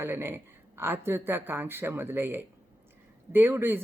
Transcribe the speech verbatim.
ఆత్రుతాకాంక్ష మొదలయ్యాయి. దేవుడు